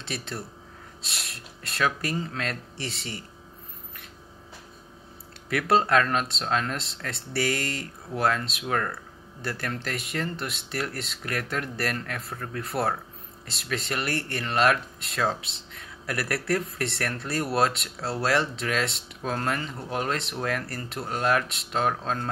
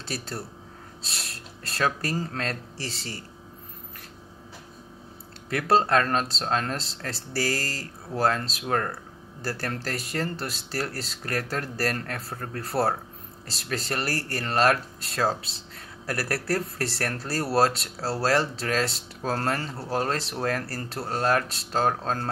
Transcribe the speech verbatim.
fifty-two. Shopping made easy. People are not so honest as they once were. The temptation to steal is greater than ever before, especially in large shops. A detective recently watched a well-dressed woman who always went into a large store on